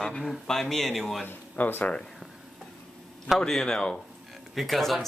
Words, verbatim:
Buy me a new one. Oh, sorry. How do you know? Because I'm